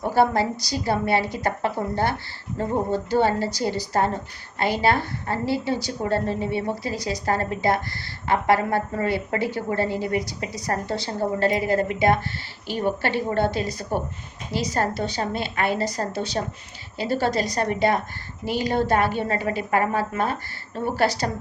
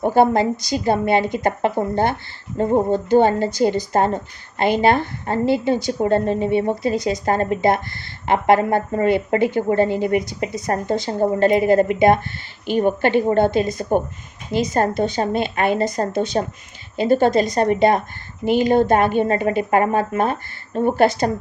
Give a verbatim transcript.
ఒక మంచి గమ్యానికి తప్పకుండా నువ్వు వద్దు అన్న చేరుస్తాను. అయినా అన్నిటి నుంచి కూడా నిన్ను విముక్తిని చేస్తాను బిడ్డ. ఆ పరమాత్మను ఎప్పటికీ కూడా నిన్ను విడిచిపెట్టి సంతోషంగా ఉండలేడు కదా బిడ్డ. ఈ ఒక్కటి కూడా తెలుసుకో, నీ సంతోషమే ఆయన సంతోషం. ఎందుకో తెలుసా బిడ్డ, నీలో దాగి ఉన్నటువంటి పరమాత్మ నువ్వు కష్టం